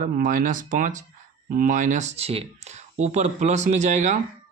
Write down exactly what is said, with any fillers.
minus पाँच minus छः, ऊपर प्लस में जाएगा